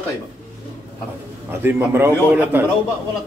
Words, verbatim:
طيبه. هذه ممره ولا طيبه؟